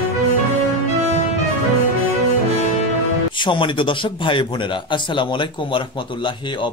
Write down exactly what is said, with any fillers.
সম্মানিত দর্শক ভাই বোনেরা, আসসালামু আলাইকুম ওয়া রাহমাতুল্লাহি